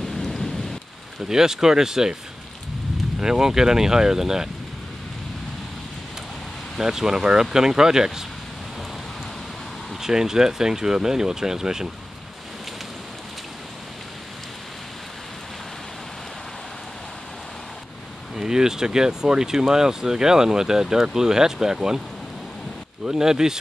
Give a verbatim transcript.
But the Escort is safe, and it won't get any higher than that. That's one of our upcoming projects. We changed that thing to a manual transmission. You used to get forty-two miles to the gallon with that dark blue hatchback one. Wouldn't that be sweet?